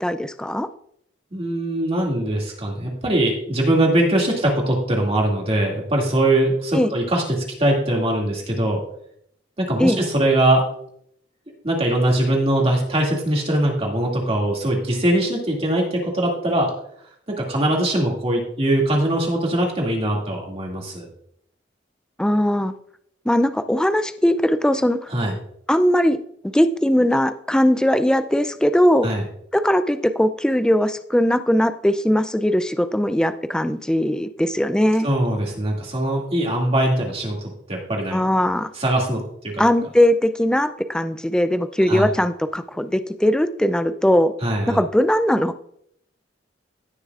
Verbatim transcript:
たいですか？うーん、なんですかね、やっぱり自分が勉強してきたことってのもあるので、やっぱりそういうそういうことをええ。活かしてつきたいっていうのもあるんですけど、なんかもしええ。それが、なんかいろんな自分のだい大切にしてるなんかものとかをすごい犠牲にしなきゃいけないっていうことだったら、なんか必ずしもこういう感じの仕事じゃなくてもいいなとは思います。ああ、ま、なんかお話聞いてると、その、はい。あんまり激務な感じは嫌ですけど、はい。だからといってこう給料は少なくなって暇すぎる仕事も嫌って感じですよね。そうですね、なんかそのいい塩梅みたいな仕事ってやっぱりなんか、あ探すのっていうかあ、なんか安定的なって感じで、でも給料はちゃはい。んと確保できてるってなると、なんかはいはい。無難なの